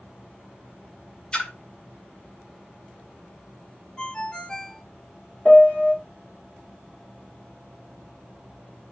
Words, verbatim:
(no speech)